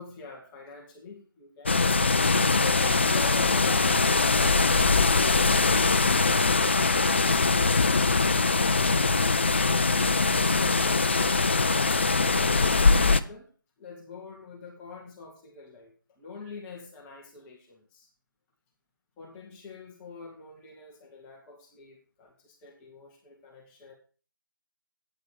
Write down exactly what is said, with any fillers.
If you are financially, you can. Let's go on with the cons of single life. Loneliness and isolations. Potential for loneliness and a lack of sleep, consistent emotional connection,